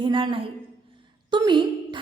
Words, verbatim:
घेणार नाही. तुम्ही